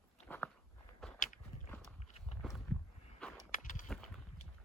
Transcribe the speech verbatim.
(no speech)